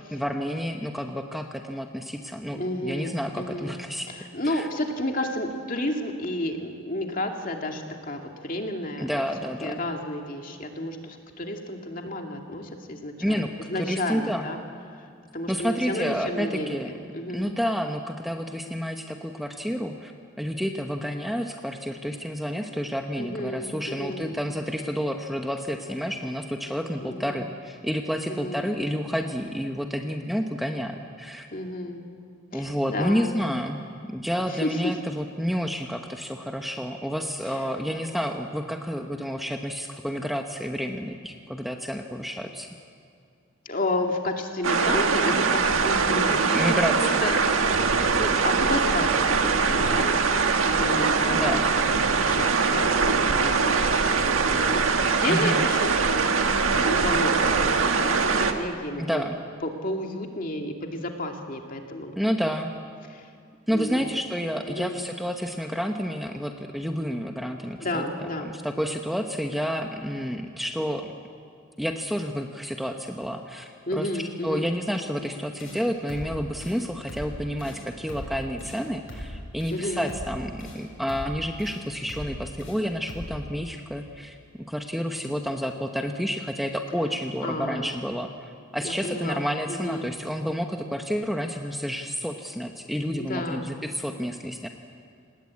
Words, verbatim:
В Армении, ну, как бы, как к этому относиться? Ну, mm-hmm. я не знаю, как к этому относиться. Ну, все-таки, мне кажется, туризм и миграция даже такая вот временная. Да, да, да. Разные вещи. Я думаю, что к туристам-то нормально относятся изначально. Не, ну, к изначально, туристам, да. да? Ну, смотрите, опять-таки, mm-hmm. ну да, но когда вот вы снимаете такую квартиру, людей-то выгоняют с квартир, то есть им звонят в той же Армении, говорят, слушай, ну ты там за триста долларов уже двадцать лет снимаешь, но у нас тут человек на полторы. Или плати полторы, или уходи. И вот одним днем выгоняют. Mm-hmm. Вот, да. ну не знаю. Я, для меня это вот не очень как-то все хорошо. У вас, э, я не знаю, вы как к этому вообще относитесь, к такой миграции временной, когда цены повышаются? О, в качестве миграции. Да. По поуютнее и побезопаснее, поэтому. Ну да. Но вы знаете, что я, я в ситуации с мигрантами, вот любыми мигрантами, кстати, да, да. в такой ситуации я, что я тоже в их ситуации была. Просто mm-hmm. что я не знаю, что в этой ситуации делать, но имело бы смысл хотя бы понимать, какие локальные цены, и не писать mm-hmm. там, а они же пишут восхищенные посты, ой, я нашел там в Мехико квартиру всего там за полторы тысячи, хотя это очень дорого раньше было. А сейчас это нормальная цена, то есть он бы мог эту квартиру раньше за шестьсот снять, и люди бы да. могли за пятьсот местные снять.